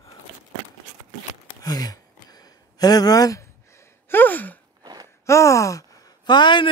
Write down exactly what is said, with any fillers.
Okay. Hello everyone. Ah, finally.